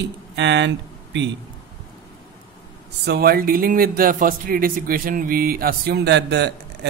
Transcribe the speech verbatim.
and P. So while dealing with the first T D S equation, we assume that the